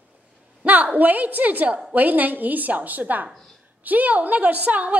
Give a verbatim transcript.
那为智者为能以小事大，只有那个尚未